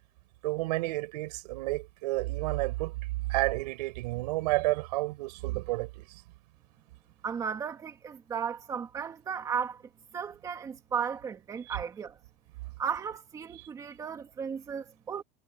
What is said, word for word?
Too many repeats make uh, even a good ad irritating, no matter how useful the product is. Another thing is that sometimes the ad itself can inspire content ideas. I have seen creator references or